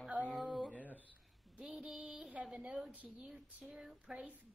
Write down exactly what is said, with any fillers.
Oh, yes. Dee Dee, heaven ode to you too. Praise